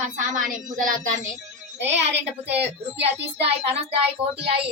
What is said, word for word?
සාමාන්‍යයෙන් පුදලක් ගන්නෙ. ඒ හැරෙන්න පුතේ රුපියල් තිස් දායි පනස් දායි කෝටියයි